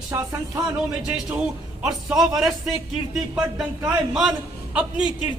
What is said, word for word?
संस्थानों में ज्येष्ठ हूँ और सौ वर्ष से कीर्ति पर डंकायमान अपनी कीर्ति